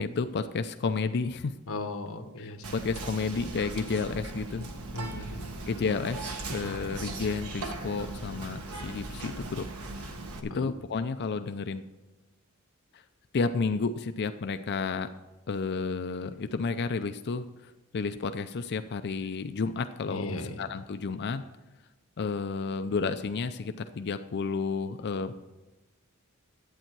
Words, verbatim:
Itu podcast komedi. Oh, iya sih. Podcast komedi kayak GJLS gitu. Mhm. GJLS, eee, Regen, Rispo, sama si Hipsi itu grup. Itu Mhm. pokoknya kalau dengerin tiap minggu setiap mereka, eee, itu mereka rilis tuh, rilis podcast tuh setiap hari Jumat kalau Iya iya. sekarang tuh Jumat, eee, durasinya sekitar tiga puluh, eee